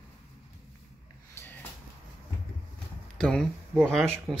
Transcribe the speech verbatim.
Então, borracha com